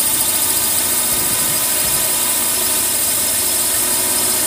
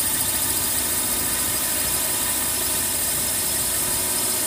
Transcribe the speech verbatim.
(no speech)